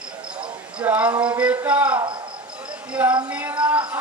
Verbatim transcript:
जाओ बेटा, या मेरा